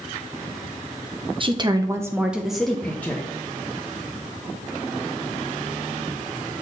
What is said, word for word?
She turned once more to the city picture.